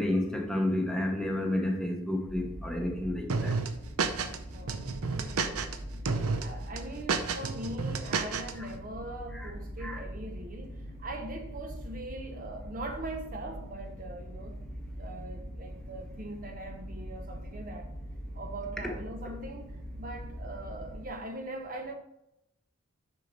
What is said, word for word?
Instagram reel. I have never made a Facebook reel or anything like that. I mean, for me, I have never posted any reel. I did post reel, uh, not myself, but uh, you know, uh, like the things that I have been or something like that, or about travel or something. But uh, yeah, I mean, I've, I never